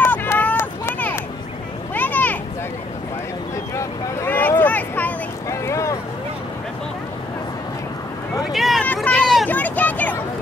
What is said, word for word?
Girls, win it! Win it! Alright, it's yours, Kylie. Do it again! Do it again! Do it again! Get it!